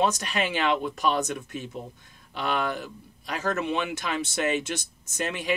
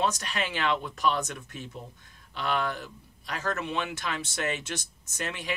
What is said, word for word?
wants to hang out with positive people. Uh, I heard him one time say, just Sammy